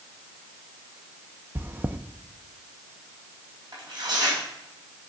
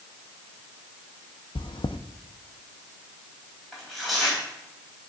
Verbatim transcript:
(no speech)